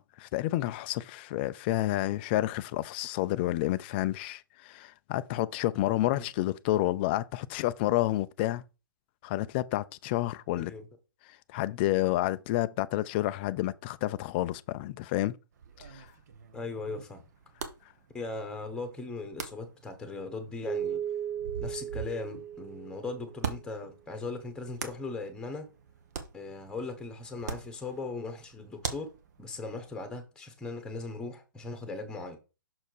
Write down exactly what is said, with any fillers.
تقريبا كان حاصل في- فيها شرخ في القفص الصدري ولا ايه ما تفهمش. قعدت احط شويه مراهم، ما رحتش لدكتور والله، قعدت احط شويه مراهم وبتاع. خدت لها بتاع شهر ولا لحد، قعدت لها بتاع تلات شهور لحد ما اختفت خالص بقى، انت فاهم. ايوه ايوه فاهم. يا الله، كلمة الإصابات بتاعت الرياضات دي يعني نفس الكلام. موضوع الدكتور اللي انت عايز اقول لك انت لازم تروح له، لان انا آه، هقول لك اللي حصل معايا في اصابة وما رحتش للدكتور، بس لما رحت بعدها اكتشفت ان انا كان لازم اروح عشان اخد علاج معين.